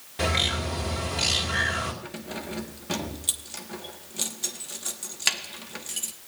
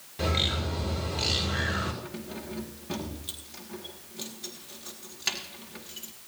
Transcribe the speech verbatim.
(no speech)